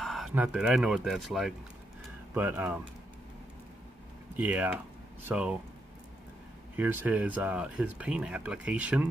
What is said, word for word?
Not that I know what that's like, but um, yeah. So here's his uh, his paint application.